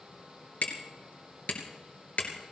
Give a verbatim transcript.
(no speech)